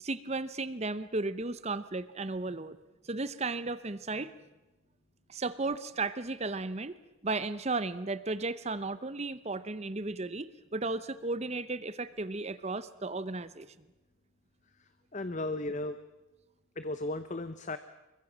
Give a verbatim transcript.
sequencing them to reduce conflict and overload. So, this kind of insight supports strategic alignment by ensuring that projects are not only important individually but also coordinated effectively across the organization. And well, you know, it was a wonderful insight